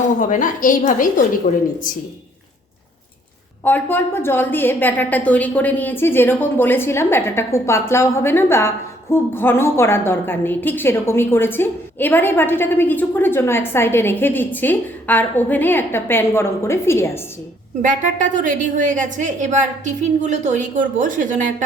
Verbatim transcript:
হবে না, এইভাবেই তৈরি করে নিচ্ছি। অল্প অল্প জল দিয়ে ব্যাটারটা তৈরি করে নিয়েছি। যেরকম বলেছিলাম ব্যাটারটা খুব পাতলাও হবে না বা খুব ঘন করার দরকার নেই, ঠিক সেরকমই করেছি। এবারে বাটিটাকে আমি কিছুক্ষণের জন্য এক সাইডে রেখে দিচ্ছি আর ওভেনে একটা প্যান গরম করে ফিরে আসছি। ব্যাটারটা তো রেডি হয়ে গেছে, এবার টিফিনগুলো তৈরি করব। সেজন্য একটা